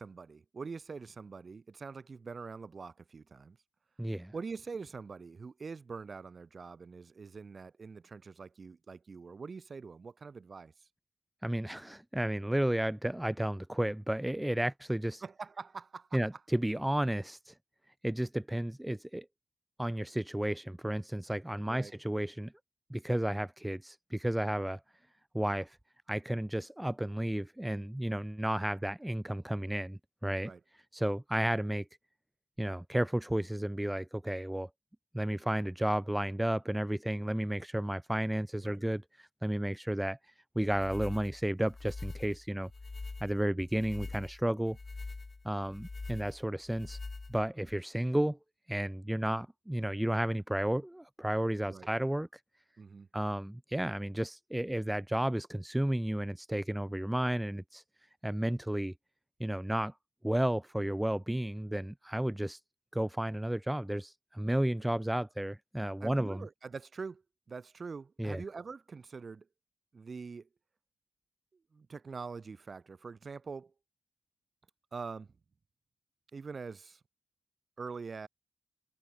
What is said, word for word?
somebody? What do you say to somebody? It sounds like you've been around the block a few times. Yeah. What do you say to somebody who is burned out on their job and is is in that in the trenches like you like you were? What do you say to them? What kind of advice? I mean, I mean, literally, I I tell them to quit, but it, it actually just, you know, to be honest, it just depends. It's it, on your situation. For instance, like on my Right. situation, because I have kids, because I have a wife, I couldn't just up and leave and you know not have that income coming in, right? Right. So I had to make you know, careful choices and be like, okay, well, let me find a job lined up and everything. Let me make sure my finances are good. Let me make sure that we got a little money saved up just in case, you know, at the very beginning we kind of struggle um, in that sort of sense. But if you're single and you're not, you know, you don't have any prior- priorities Right. outside of work, Mhm. um, yeah, I mean, just i- if that job is consuming you and it's taking over your mind and it's uh, mentally, you know, not well for your well-being, then I would just go find another job. There's a million jobs out there. Uh, Have one of you them, ever uh, that's true. That's true. Have yeah, you ever considered the technology factor? For example, um, even as early as